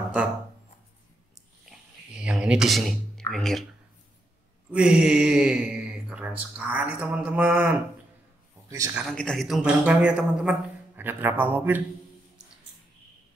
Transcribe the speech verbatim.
Mantap. Yang ini di sini, di pinggir. Wih, keren sekali teman-teman. Oke, sekarang kita hitung bareng-bareng ya teman-teman. Ada berapa mobil?